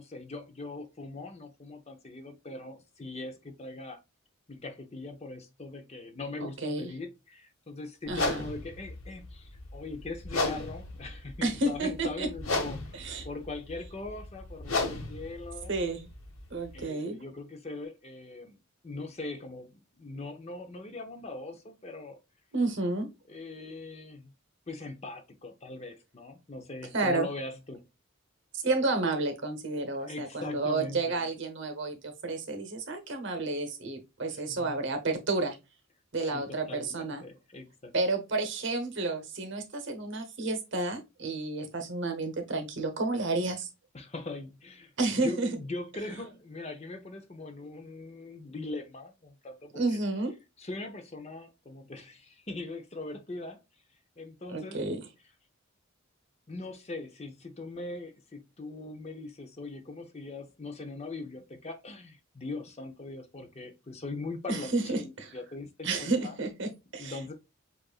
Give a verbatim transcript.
No sé, yo yo fumo, no fumo tan seguido, pero sí es que traiga mi cajetilla por esto de que no me gusta Okey. pedir. Entonces, sí es como de que: "Hey, eh, oye, ¿quieres un cigarro?". ¿Saben? ¿Saben? Como por cualquier cosa, por romper el hielo. Sí, Eh, okey. yo creo que ser, eh, no sé, como no no no diría bondadoso, pero, Ujú. eh, pues empático, tal vez, ¿no? No sé, ¿cómo lo Claro. veas tú? Siendo amable, considero, o sea, cuando llega Exactamente. alguien nuevo y te ofrece, dices: "Ah, qué amable es", y pues eso Ujú. abre apertura de la Sí, otra persona. totalmente, exacto. Pero, por ejemplo, si no estás en una fiesta y estás en un ambiente tranquilo, ¿cómo le harías? Ay, yo yo creo, mira, aquí me pones como en un dilema un tanto, porque Ujú. soy una persona, como te digo, extrovertida. Entonces Okey. no sé, si si tú me si tú me dices: "Oye, ¿cómo serías, no sé, en una biblioteca?". Dios, santo Dios, porque, pues, soy muy parlanchín, ya te diste cuenta. Entonces